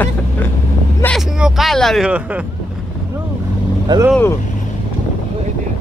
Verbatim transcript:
Mesmo cara, meu. Alô?